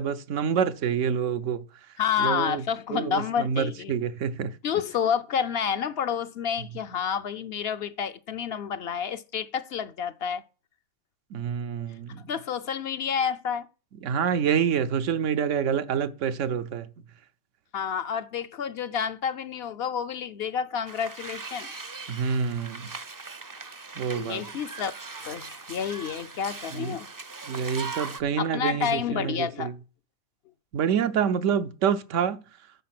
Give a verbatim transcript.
बस नंबर चाहिए लोगों को। हाँ, लोगों सबको को बस नंबर नंबर चाहिए। चाहिए। क्यों शो अप करना है ना पड़ोस में कि हाँ भाई मेरा बेटा इतने नंबर लाया है, स्टेटस लग जाता है। अब तो हम्म। सोशल मीडिया ऐसा है। हाँ, यही है, सोशल मीडिया का एक अलग अलग प्रेशर होता है। हाँ, और देखो जो जानता भी नहीं होगा वो भी लिख देगा कांग्रेचुलेशन। हम्म। वो बात। यही सब तो यही है, क्या करें अब। यही सब कहीं ना अपना कहीं टाइम किसी ना बढ़िया किसी। था। बढ़िया था, मतलब टफ था।